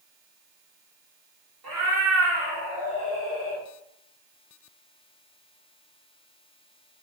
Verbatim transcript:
(no speech)